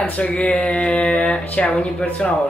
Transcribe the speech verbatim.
Penso che c'è ogni persona